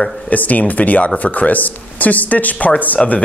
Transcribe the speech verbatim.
esteemed videographer Chris to stitch parts of the